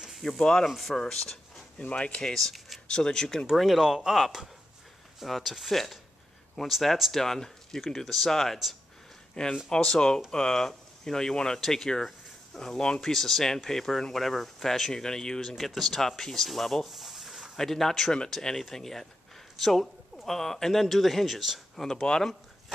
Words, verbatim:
your bottom first, in my case, so that you can bring it all up uh, to fit. Once that's done, you can do the sides. And also, uh, you know, you want to take your uh, long piece of sandpaper in whatever fashion you're going to use and get this top piece level. I did not trim it to anything yet. So, uh, and then do the hinges on the bottom.